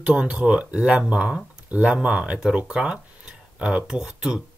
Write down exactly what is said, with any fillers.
tendre la main, la main это рука, pour tout,